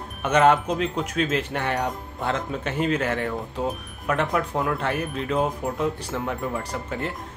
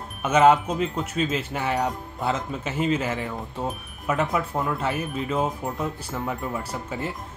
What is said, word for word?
अगर आपको भी कुछ भी बेचना है, आप भारत में कहीं भी रह रहे हो, तो फटाफट फ़ोन उठाइए, वीडियो फोटो इस नंबर पर व्हाट्सअप करिए।